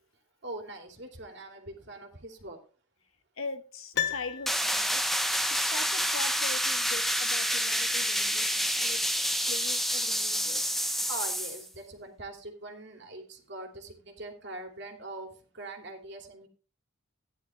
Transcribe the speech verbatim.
Oh, nice. Which one? I'm a big fan of his work. It's childhood canvas. It's such a thought-provoking book about humanity's evolution, and it plays a amazing role. Ah, yes, that's a fantastic one. It's got the signature color blend of grand ideas and